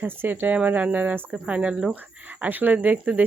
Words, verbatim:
খাচ্ছি। এটাই আমার রান্নার আজকে ফাইনাল লুক। আসলে দেখতে